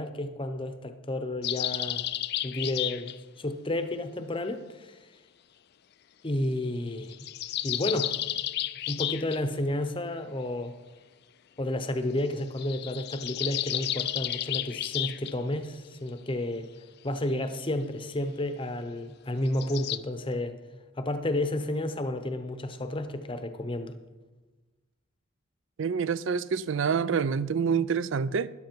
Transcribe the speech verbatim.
que es cuando este actor ya vive sus tres vidas temporales. Y, y bueno, un poquito de la enseñanza o, o de la sabiduría que se esconde detrás de esta película es que no importa mucho las decisiones que tomes, sino que vas a llegar siempre, siempre al, al mismo punto. Entonces, aparte de esa enseñanza, bueno, tienen muchas otras que te las recomiendo. Eh, mira, sabes que suena realmente muy interesante.